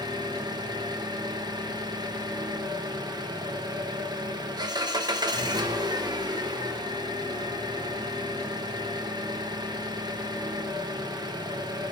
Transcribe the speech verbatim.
(no speech)